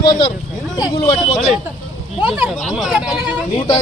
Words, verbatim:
నూట